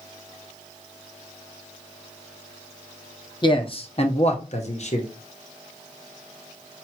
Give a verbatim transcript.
Yes, and what does he shoot?